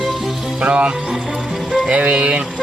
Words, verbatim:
From Kevin.